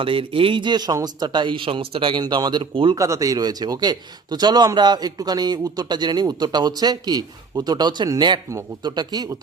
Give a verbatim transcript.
আমাদের এই যে সংস্থাটা এই সংস্থাটা কিন্তু আমাদের কলকাতাতেই রয়েছে। ওকে, তো চলো আমরা একটুখানি উত্তরটা জেনে নিই। উত্তরটা হচ্ছে কি? উত্তরটা হচ্ছে ন্যাটমো। উত্তরটা কি?